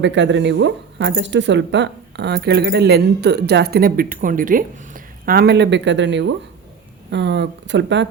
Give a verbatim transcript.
ಬೇಕಾದರೆ ನೀವು ಆದಷ್ಟು ಸ್ವಲ್ಪ ಕೆಳಗಡೆ ಲೆಂತ್ ಜಾಸ್ತಿನೇ ಬಿಟ್ಕೊಂಡಿರಿ. ಆಮೇಲೆ ಬೇಕಾದರೆ ನೀವು ಸ್ವಲ್ಪ